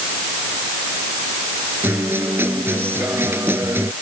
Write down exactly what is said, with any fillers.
(no speech)